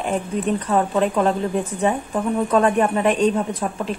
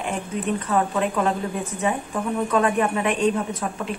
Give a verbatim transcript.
এক দুই দিন খাওয়ার পরে কলাগুলো বেঁচে যায়, তখন ওই কলা দিয়ে আপনারা এইভাবে ঝটপটি